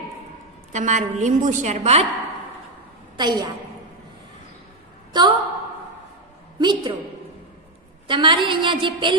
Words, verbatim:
તમારું લીંબુ શરબત તૈયાર. તો મિત્રો, તમારે અહીંયા જે પેલી